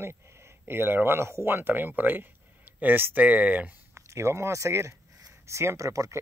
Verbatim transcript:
y el hermano Juan también por ahí. Este, y vamos a seguir siempre, porque